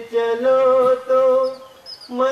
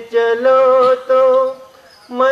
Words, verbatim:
चलो तो